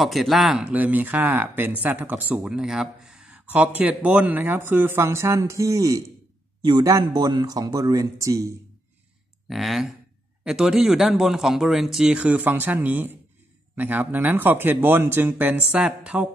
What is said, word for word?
ขอบเขตล่างเลยมีค่าเป็น z เท่ากับศูนย์นะครับขอบเขตบนนะครับคือฟังก์ชันที่อยู่ด้านบนของบริเวณ g นะไอตัวที่อยู่ด้านบนของบริเวณ g คือฟังก์ชันนี้นะครับดังนั้นขอบเขตบนจึงเป็น z เท่า